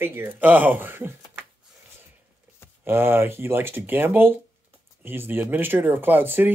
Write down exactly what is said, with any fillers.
figure. Oh. Uh, he likes to gamble. He's the administrator of Cloud City.